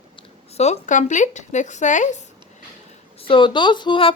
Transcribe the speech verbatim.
So complete the exercise. So those who have